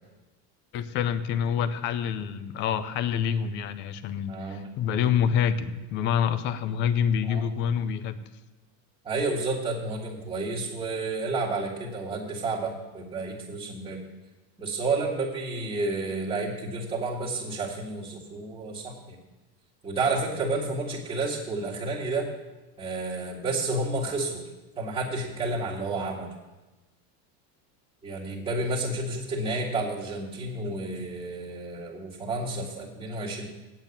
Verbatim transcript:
فعلا كان هو الحل ال- اه حل ليهم يعني عشان اه يبقى ليهم مهاجم، بمعنى أصح مهاجم بيجيب اه أجوان وبيهدف. ايوه بالظبط، هات مهاجم كويس والعب على كده، وهات دفاع بقى ويبقى ايد فلوس امبابي. بس هو امبابي آه، لعيب كبير طبعا، بس مش عارفين يوظفوه صح يعني. وده على فكره بان في ماتش الكلاسيكو الاخراني ده. آه بس هم خسروا، فمحدش اتكلم عن اللي هو عمله. يعني امبابي مثلا، مش انت شفت النهائي بتاع الارجنتين و... وفرنسا في اتنين وعشرين؟